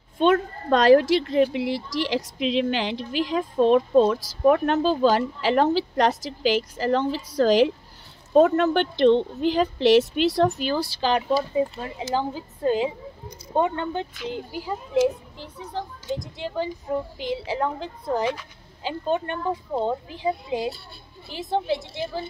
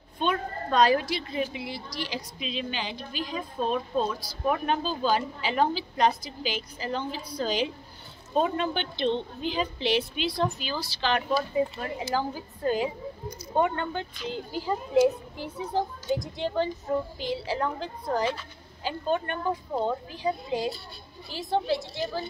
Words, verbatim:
For biodegradability experiment, we have four pots. Pot number one along with plastic bags along with soil. Pot number two, we have placed piece of used cardboard paper along with soil. Pot number three, we have placed pieces of vegetable fruit peel along with soil. And pot number four, we have placed piece of vegetable